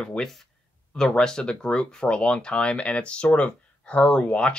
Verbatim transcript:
with the rest of the group for a long time, and it's sort of her watching